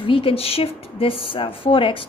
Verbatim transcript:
we can shift this uh, four x